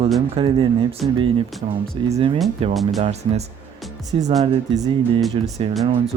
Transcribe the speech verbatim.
Topladığım karelerin hepsini beğenip kanalımızı izlemeye devam edersiniz. Sizler de dizi ile ilgili sevilen oyuncu